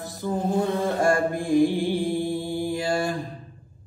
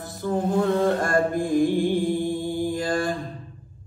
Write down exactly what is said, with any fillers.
الأبية